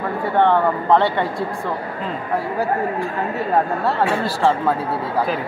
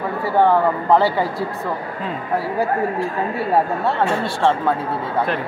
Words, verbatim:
ಬಳಸಿದ ಬಾಳೆಕಾಯಿ ಚಿಪ್ಸು ಇವತ್ತು ಇಲ್ಲಿ ತಂದಿಲ್ಲ ಅದನ್ನ ಅದನ್ನು ಸ್ಟಾರ್ಟ್ ಮಾಡಿದ್ದೀವಿ ಈಗ. ಸರಿ